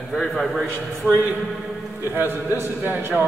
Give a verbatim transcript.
Very vibration free. It has a disadvantage, however.